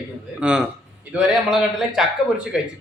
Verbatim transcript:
ഇതുവരെ നമ്മളെ കണ്ടില്ല ചക്ക പൊരിച്ച് കഴിച്ചു.